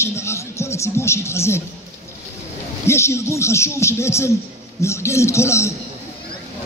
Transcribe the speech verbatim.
שמאחל כל הציבור שיתחזק. יש ארגון חשוב שבעצם מארגן את כל